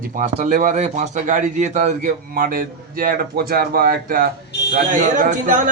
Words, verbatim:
যে পাঁচটা লেবারে পাঁচটা গাড়ি দিয়ে তাদেরকে মানে যে একটা প্রচার বা একটা